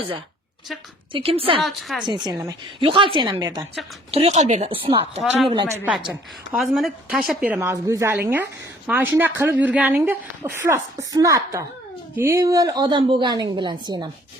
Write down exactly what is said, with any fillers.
Çık. Sen kimsen? Sen senlemey. Yo'qol sen ham bu yerdan. Chiq. Tur yo'qol bu yerdan. Ustini otdi. Kimi bilan chiqpachin. Hozir mana tashlab beraman hozir go'zalingga. Mana shunday qilib yurganingda iflos ustini otdi. Evvel odam bo'lganing bilan sen ham.